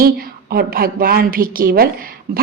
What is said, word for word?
और भगवान भी केवल